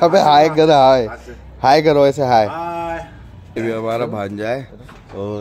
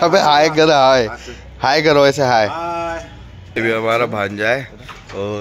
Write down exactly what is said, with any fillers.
अबे हाय करो, हाय हाय करो ऐसे हाय। अभी हमारा भांजा है और